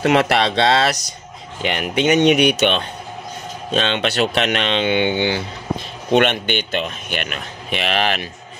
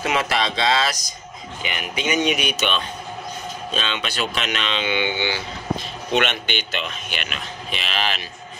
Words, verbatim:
tumatagas. Yan, tingnan nyo dito ang pasukan ng coolant dito. Yan o, yan.